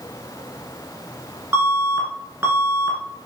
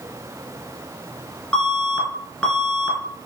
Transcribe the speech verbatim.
(no speech)